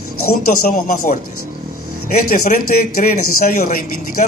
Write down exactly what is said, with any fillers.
Juntos somos más fuertes. Este frente cree necesario reivindicar